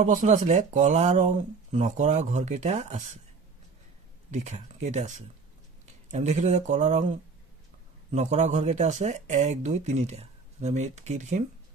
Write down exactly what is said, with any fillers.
प्रश्न आছিলে কলা রং নকৰা ঘৰ কেটা আছে লিখা কেটা আছে আমি দেখিলো যে কলা রং নকৰা ঘৰ কেটা আছে এক দুই তিনি টা আমি কি লিখিম